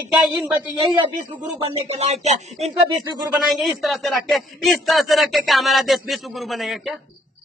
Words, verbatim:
क्या इन बच्चे यही है विश्व गुरु बनने के लायक क्या? इनको विश्व गुरु बनाएंगे इस तरह से रख के, इस तरह से रख के क्या हमारा देश विश्व गुरु बनेगा क्या?